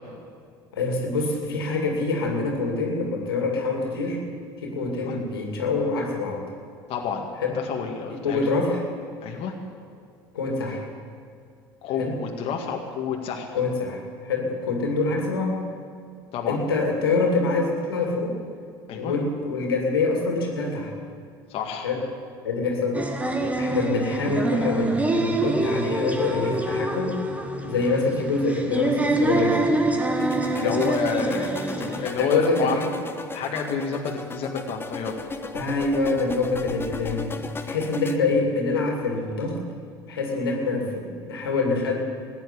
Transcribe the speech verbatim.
بس بص، في حاجة في عندنا قوتين لما الطيارة تحاول تطير، في أيوه، قوتين بينشأوا عكس بعض. طبعا حلو. الدفع وال... في قوة ايوه. رفع، ايوه. قوة سحب. حلو. قوة رفع وقوة سحب. قوة سحب، حلو. القوتين دول عكس بعض. طبعا. انت الطيارة بتبقى عايزة تطلع لفوق، ايوه. وال- والجاذبية أصلا بتشدها لتحت. صح. حلو. إيه اللي بيحصل؟ احنا بنحاول بقى بن- بنرد عليها بشوية تحكم، زي مثلا في جزء كده اللي هو اللي هو هيقول لك مع- حاجة بيظبط الاتزان بتاع الطيارة. ايوه بالظبط كده. بحيث ان احنا ايه بنلعب في الضغط، بحيث ان احنا نحاول نخلي